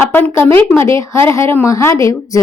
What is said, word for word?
आपण कमेंट मध्ये हर हर महादेव